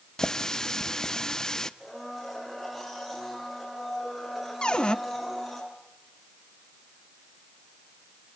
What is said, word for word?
(no speech)